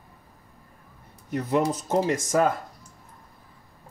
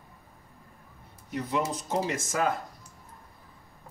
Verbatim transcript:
E vamos começar.